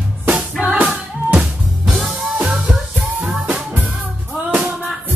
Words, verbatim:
(no speech)